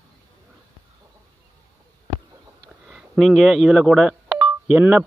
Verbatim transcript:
நீங்கள் இதில் கூட என்ன